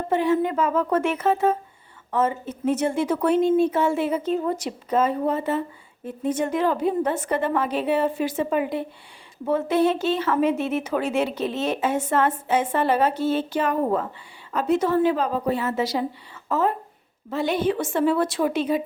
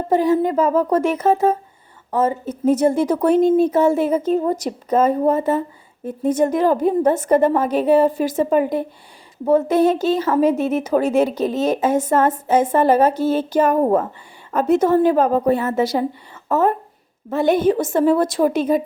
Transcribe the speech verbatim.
पर हमने बाबा को देखा था और इतनी जल्दी तो कोई नहीं निकाल देगा कि वो चिपका हुआ था इतनी जल्दी। और अभी हम दस कदम आगे गए और फिर से पलटे। बोलते हैं कि हमें दीदी थोड़ी देर के लिए एहसास ऐसा लगा कि ये क्या हुआ, अभी तो हमने बाबा को यहाँ दर्शन। और भले ही उस समय वो छोटी घटना